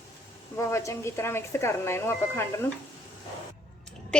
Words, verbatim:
ਬਹੁਤ ਚੰਗੀ ਤਰ੍ਹਾਂ ਮਿਕਸ ਕਰਨਾ ਇਹਨੂੰ ਆਪਾਂ ਖੰਡ ਨੂੰ। ਤੇ